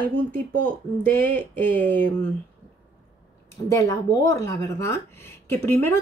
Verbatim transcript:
algún tipo de, eh, de labor, la verdad, que primero